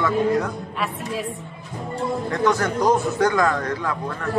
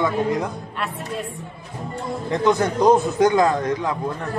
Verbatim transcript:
La comida. Así es. Entonces, en todos usted la, es la buena. La